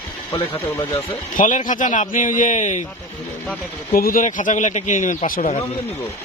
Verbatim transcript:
ফলের খাঁচাগুলো যে আছে, ফলের খাঁচা না, আপনি ওই যে কবুতরের খাঁচাগুলো একটা কিনে নেবেন পাঁচশো টাকা নিব।